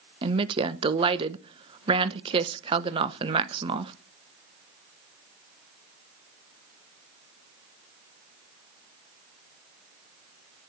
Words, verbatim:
and Mitya, delighted, ran to kiss Kalganov and Maximov.